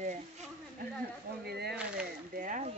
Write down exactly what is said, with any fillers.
un video de, de alguien.